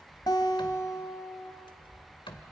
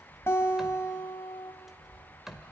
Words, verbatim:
(no speech)